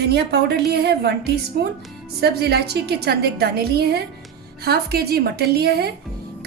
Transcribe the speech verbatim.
धनिया पाउडर लिए हैं वन टीस्पून, सब्ज इलायची के चंद एक दाने लिए हैं, हाफ के जी मटन लिया है,